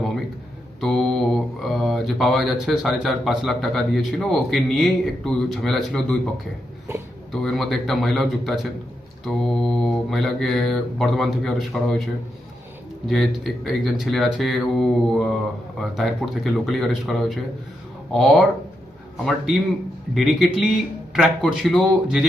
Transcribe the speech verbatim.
অমিত তো যে পাওয়া যাচ্ছে সাড়ে চার পাঁচ লাখ টাকা দিয়েছিল, ওকে নিয়েই একটু ঝামেলা ছিল দুই পক্ষে। তো এর মধ্যে একটা মহিলাও যুক্ত আছেন। তো মহিলাকে বর্ধমান থেকে অ্যারেস্ট করা হয়েছে। যে একজন ছেলে আছে ও তাহিরপুর থেকে লোকালি অ্যারেস্ট করা হয়েছে। আর আমার টিম ডেডিকেটলি ট্র্যাক করছিল যে